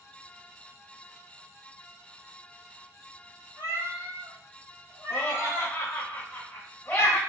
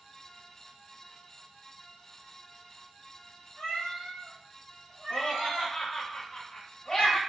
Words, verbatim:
(no speech)